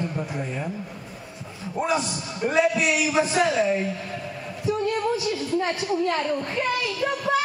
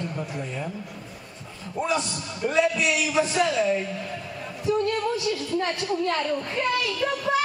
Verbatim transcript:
Betlejem. U nas lepiej i weselej. Tu nie musisz znać umiaru. Hej, do